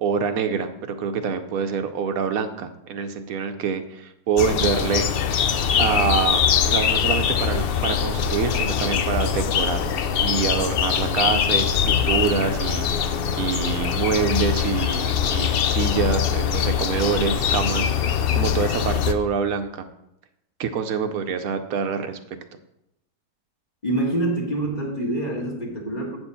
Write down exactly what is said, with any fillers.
obra negra, pero creo que también puede ser obra blanca, en el sentido en el que puedo venderle a, no solamente para, para construir, sino también para decorar y adornar la casa, y pinturas y, y muebles y, y sillas, no sé, comedores, camas, como toda esa parte de obra blanca. ¿Qué consejo me podrías dar al respecto? Imagínate qué brutal tu idea, es espectacular.